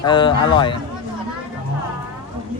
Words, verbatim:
เอออร่อย